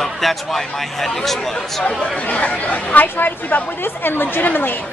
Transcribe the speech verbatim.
That's why my head explodes. I try to keep up with this, and legitimately,